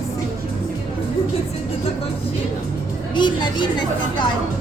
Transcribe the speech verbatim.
Вільно, вільно сідай.